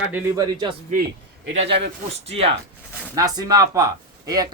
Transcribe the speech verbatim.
Delivery charge free. এটা যাবে কুষ্টিয়া নাসিমা আপা, এই